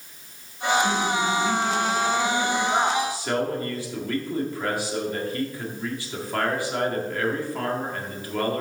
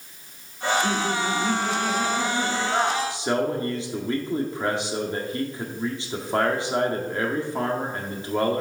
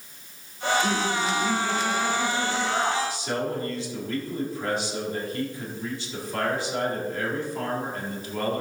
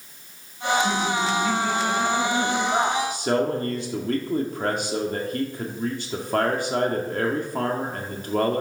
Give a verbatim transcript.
Selwyn used the weekly press so that he could reach the fireside of every farmer and the dweller